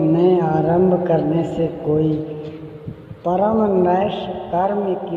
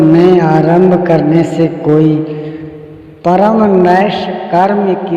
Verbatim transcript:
में आरंभ करने से कोई परम नैष्कर्म की